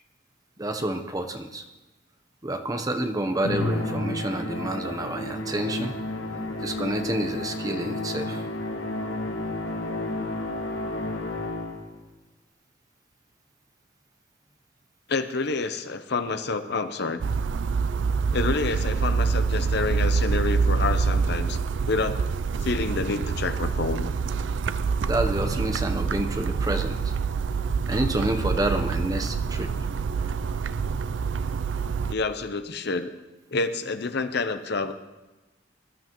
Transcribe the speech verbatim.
That's so important. We are constantly bombarded with information and demands on our attention. Disconnecting is a skill in itself. It really is. I found myself. Oh, I'm sorry. It really is. I found myself just staring at scenery for hours sometimes without feeling the need to check my phone. That's the ultimate sign of being truly present. I need to aim for that on my next trip. You absolutely should. It's a different kind of travel,